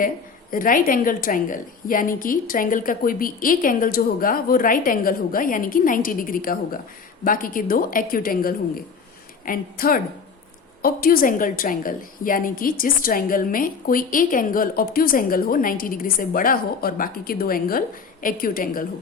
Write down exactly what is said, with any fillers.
Right angle triangle, यानी कि triangle का कोई भी एक एंगल जो होगा वो राइट एंगल होगा, यानी कि नाइंटी डिग्री का होगा, बाकी के दो एक्यूट एंगल होंगे। And third, obtuse angle triangle, यानी कि जिस ट्रायंगल में कोई एक एंगल ऑब्ट्यूज एंगल हो, नाइंटी डिग्री से बड़ा हो और बाकी के दो एंगल एक्यूट एंगल हो।